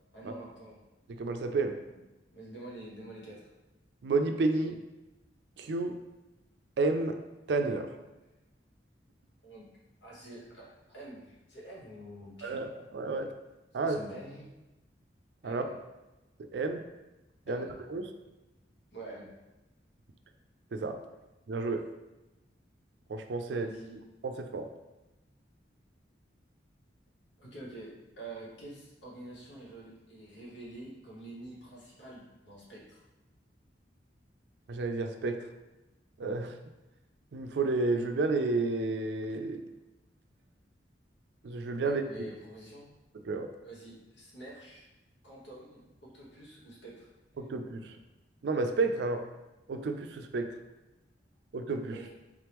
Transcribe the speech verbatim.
Ah non, attends. Et comment elle s'appelle? Vas-y, donne-moi les, donne-moi les quatre. Money Penny, Q, M, Tanner. Donc, ah, c'est M. C'est M ou Q? Euh, ouais, ouais. Ah, c'est M. Alors, c'est M. Dernière réponse? Ouais, M. C'est ça. Bien joué. Franchement, c'est franchement, c'est fort. Ok, ok. Euh, quelle organisation est, re- est révélée comme l'ennemi principal dans Spectre? J'allais dire Spectre. Euh, il me faut les. Je veux bien les. Je veux bien les. Ouais, les propositions? S'il te plaît, ouais. Vas-y. Smersh, Quantum, Octopus ou Spectre? Octopus. Non, mais Spectre alors. Octopus ou Spectre? Octopus. Ouais,